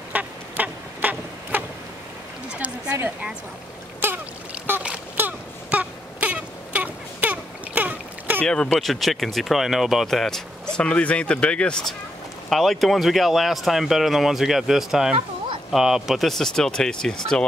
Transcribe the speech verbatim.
It just doesn't do it as well. If you ever butchered chickens, you probably know about that. Some of these ain't the biggest. I like the ones we got last time better than the ones we got this time. Uh, but this is still tasty. Still